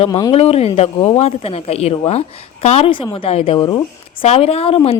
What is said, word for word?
ಮಂಗಳೂರಿನಿಂದ ಗೋವಾದ ತನಕ ಇರುವ ಕಾರ್ವಿ ಸಮುದಾಯದವರು ಸಾವಿರಾರು ಮಂದಿ